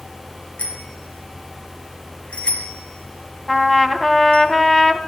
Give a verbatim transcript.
(no speech)